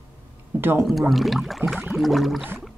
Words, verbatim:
Don't worry if you've